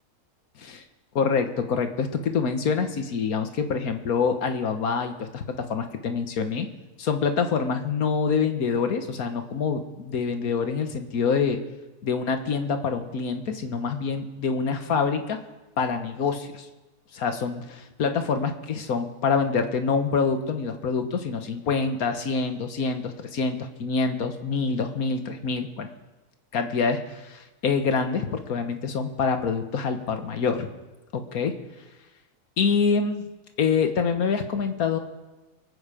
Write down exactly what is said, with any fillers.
Correcto, correcto. Esto que tú mencionas, sí, sí, digamos que, por ejemplo, Alibaba y todas estas plataformas que te mencioné son plataformas no de vendedores, o sea, no como de vendedor en el sentido de, de una tienda para un cliente, sino más bien de una fábrica para negocios. O sea, son plataformas que son para venderte no un producto ni dos productos, sino cincuenta, cien, doscientos, trescientos, quinientos, mil, dos mil, tres mil, bueno, cantidades eh, grandes porque obviamente son para productos al por mayor. Ok. Y eh, también me habías comentado.